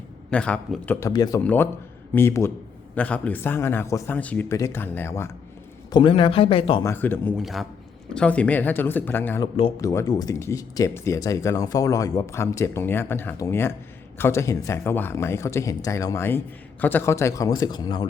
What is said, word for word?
นะครับหรือจดทะเบียนสมรสมีบุตรนะครับหรือสร้างอนาคตสร้างชีวิตไปด้วยกันแล้วอะผมเลือกนะไพ่ใบต่อมาคือเดอะมูนครับชาวสิงห์เมษถ้าจะรู้สึกพลังงานลบๆหรือว่าอยู่สิ่งที่เจ็บเสียใจหรือกำลังเฝ้ารออยู่ว่าความเจ็บตรงนี้ปัญหาตรงนี้เขาจะเห็นแสงสว่างไหมเขาจะเห็นใจเราไหมเขาจะเข้าใจความรู้สึกของเรา